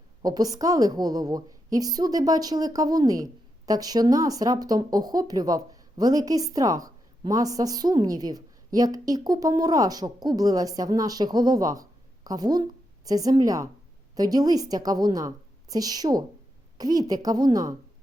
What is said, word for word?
Опускали голову і всюди бачили кавуни, так що нас раптом охоплював великий страх, маса сумнівів, як і купа мурашок кублилася в наших головах. Кавун – це земля. Тоді листя кавуна – це що? Квіти кавуна.